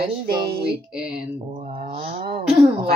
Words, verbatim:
Fresh from Monday. weekend. Wow. Okay.